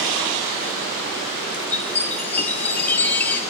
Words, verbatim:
(no speech)